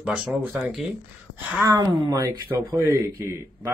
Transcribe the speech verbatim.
بر شما گفتن که همه کتاب هایی که